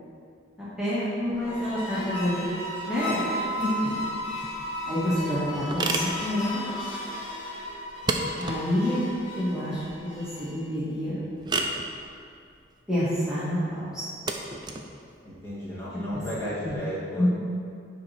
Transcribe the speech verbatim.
Tá perto, mas ela tá fazendo ali, né? Aí você vai botar a mão aí eu acho que você deveria pensar na pausa. Entendi, não, não pegar direto.